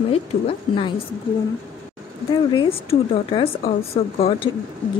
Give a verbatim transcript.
married to a nice groom. The raised two daughters also got